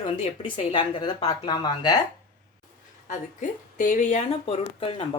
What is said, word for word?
வந்து எப்படி செய்யலாங்கிறத பார்க்கலாம் வாங்க. அதுக்கு தேவையான பொருட்கள் நம்ம